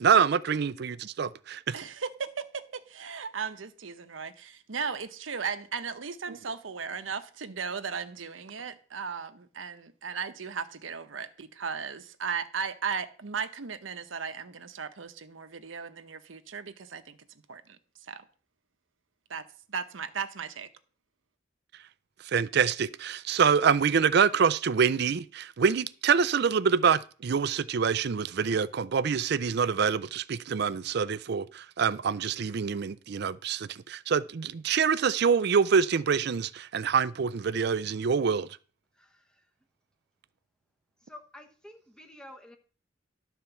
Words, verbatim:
No, I'm not ringing for you to stop. I'm just teasing, Roy. No, it's true. And and at least I'm self-aware enough to know that I'm doing it. Um, and and I do have to get over it because I, I, I my commitment is that I am going to start posting more video in the near future because I think it's important. So that's that's my that's my take. Fantastic. So um, we're going to go across to Wendy. Wendy, tell us a little bit about your situation with Videocon. Bobby has said he's not available to speak at the moment, so therefore um, I'm just leaving him in, you know, sitting. So share with us your your first impressions and how important video is in your world. So I think video, and